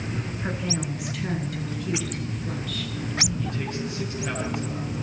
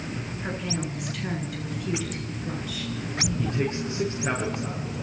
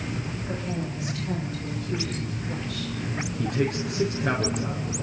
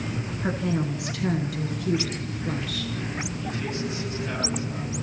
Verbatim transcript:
Her panels turn to a huge flush. He takes six tablets out.